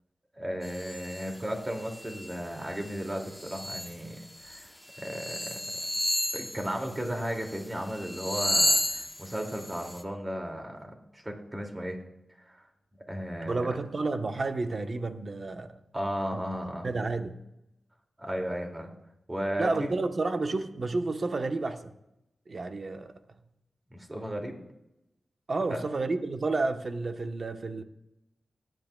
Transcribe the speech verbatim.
آه، يمكن اكتر ممثل آه، عاجبني دلوقتي بصراحه يعني. آه، كان عمل كذا حاجه فاهمني، عمل اللي هو مسلسل بتاع رمضان ده، مش فاكر كان اسمه ايه. ولما اه كان طالع محامي تقريبا آه، اه, آه. نادي عادل. ايوه ايوه فعلا. لا بس انا وفي بصراحه بشوف بشوف مصطفى غريب احسن يعني. مصطفى غريب. اه مصطفى اه غريب اللي طالع في ال في ال في ال